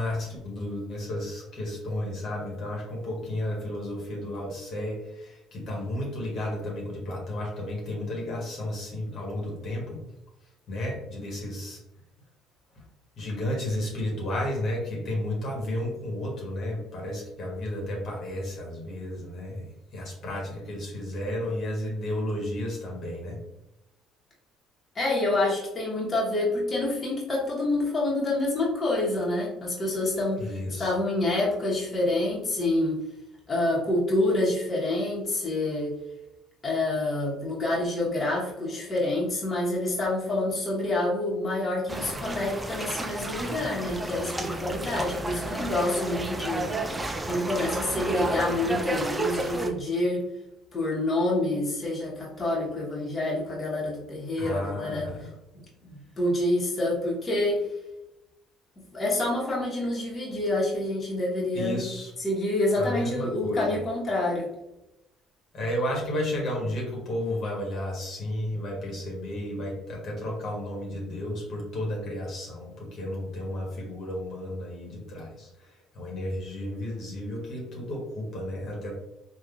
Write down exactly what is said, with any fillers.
do, nessas questões, sabe? Então acho que um pouquinho a filosofia do Lao Tse, que está muito ligada também com o de Platão, acho também que tem muita ligação assim ao longo do tempo, né? De desses gigantes espirituais, né? Que tem muito a ver um com o outro, né? Parece que a vida até parece às vezes, né? E as práticas que eles fizeram e as ideologias também, né? É, e eu acho que tem muito a ver, porque no fim que tá todo mundo falando da mesma coisa, né? As pessoas estão, Isso. estavam em épocas diferentes, em ah, culturas diferentes, e, ah, lugares geográficos diferentes, mas eles estavam falando sobre algo maior que nos conecta nesse mesmo lugar, né? Que é a espiritualidade. Por isso que eu gosto muito de quando começa a segregar muito por pedir por nomes, seja católico, evangélico, a galera do terreiro, a galera Ah, budista, porque é só uma forma de nos dividir. Eu acho que a gente deveria isso, seguir a exatamente mesma o, o caminho coisa. contrário. É, eu acho que vai chegar um dia que o povo vai olhar assim, vai perceber e vai até trocar o nome de Deus por toda a criação, porque não tem uma figura humana aí de trás. É uma energia invisível que tudo ocupa, né? Até